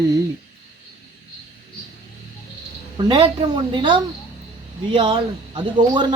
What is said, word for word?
நேற்று முன்தினம் வியாழன். அதுக்கு ஒவ்வொரு